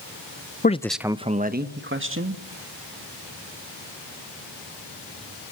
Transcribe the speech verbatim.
Where did this come from, Letty? He questioned.